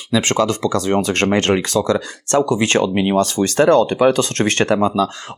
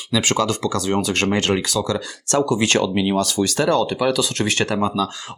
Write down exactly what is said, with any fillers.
przykładów pokazujących, że Major League Soccer całkowicie odmieniła swój stereotyp, ale to jest oczywiście temat na